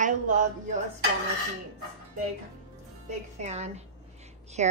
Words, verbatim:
I love U S Walnut Meats. Big, big fan. Here.